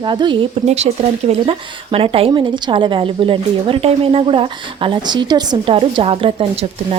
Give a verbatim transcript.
కాదు, ఏ పుణ్యక్షేత్రానికి వెళ్ళినా మన టైం అనేది చాలా వాల్యుబుల్ అండి. ఎవరి టైం అయినా కూడా అలా చీటర్స్ ఉంటారు, జాగ్రత్త అని చెప్తున్నారు.